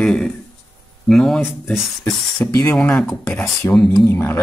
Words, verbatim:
eh, no es, es, es, se pide una cooperación mínima, ¿verdad?